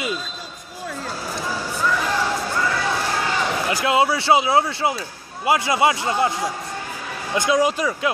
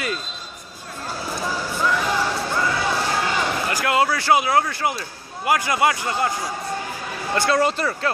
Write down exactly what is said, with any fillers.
Let's go over his shoulder, over his shoulder. Watch enough, watch enough, watch enough. Let's go roll through, go.